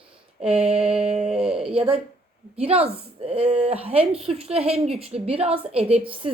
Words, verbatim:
Ee, ya da biraz e, hem suçlu hem güçlü, biraz edepsiz